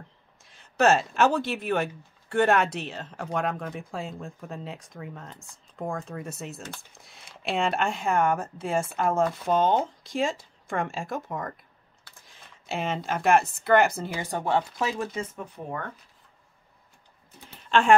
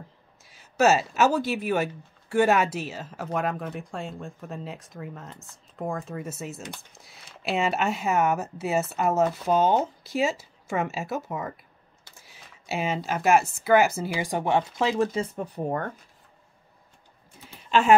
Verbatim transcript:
But I will give you a good idea of what I'm going to be playing with for the next three months, for through the seasons. And I have this I Love Fall kit from Echo Park. And I've got scraps in here, so I've played with this before. I have